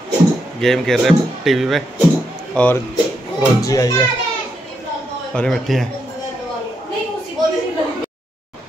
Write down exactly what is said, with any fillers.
Game खेल रहे TV पे और रोजी आई है और बैठी है।